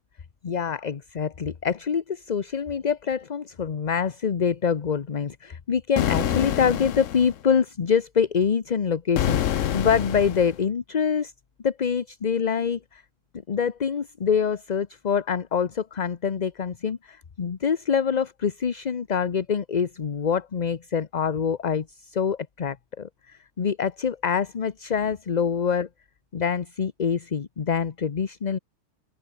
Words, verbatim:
Yeah, exactly. Actually, the social media platforms for massive data gold mines. We can actually target the peoples just by age and location, but by their interest, the page they like, the things they are search for, and also content they consume. This level of precision targeting is what makes an R O I so attractive. We achieve as much as lower than C A C than traditional.